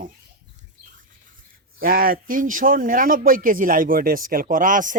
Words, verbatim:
তিনশো নিরানব্বই KG live weight scale করা আছে।